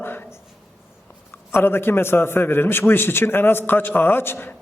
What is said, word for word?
aradaki mesafe verilmiş. Bu iş için en az kaç ağaç